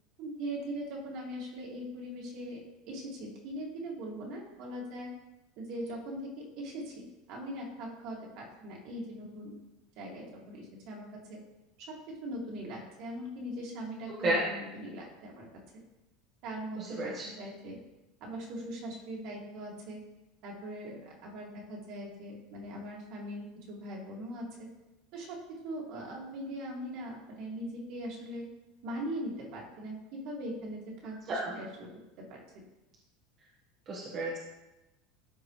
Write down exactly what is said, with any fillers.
ধীরে, ধীরে যখন আমি আসলে এই পরিবেশে এসেছি, ধীরে, ধীরে বলব না, বলা যায় যে যখন থেকে এসেছি, আমি না খাপ খাওয়াতে পারছি না। এই যে নতুন জায়গায় যখন এসেছি, আমার কাছে সবকিছু নতুনই লাগছে। এমনকি নিজের স্বামীটাকেও ওকে, আমার নতুনই লাগছে আমার কাছে। তার বুঝতে মধ্যে পেরেছি। দেখা যায় যে আমার শ্বশুর-শাশুড়ির দায়িত্ব আছে। তারপরে আ আবার দেখা যায় যে মানে আমার স্বামীর কিছু ভাই-বোনও আছে। তো সবকিছু আ আ মিলিয়ে আমি না মানে নিজেকে আসলে মানিয়ে নিতে পারছি না। কিভাবে এখানে যে থাকবো আচ্ছা, সেটাই আসলে বুঝতে পারছি না। বুঝতে পেরেছি।